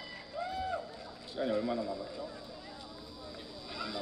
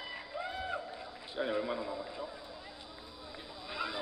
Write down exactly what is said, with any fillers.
시간이 얼마나 남았죠?